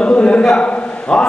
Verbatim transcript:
కనుక